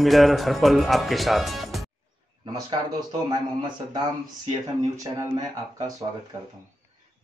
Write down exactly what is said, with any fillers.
Mirror हर पल आपके साथ। नमस्कार दोस्तों, मैं Mohammad Saddam C F M news channel में आपका स्वागत करता हूं।